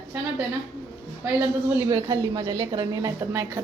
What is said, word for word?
छान वाटतंय ना. पहिल्यांदाच वली वेळ खाल्ली माझ्या लेकरांनी, नाहीतर नाही खात.